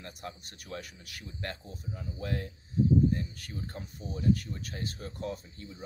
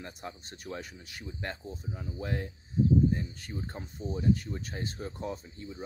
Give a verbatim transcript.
that type of situation, and she would back off and run away, and then she would come forward and she would chase her calf and he would run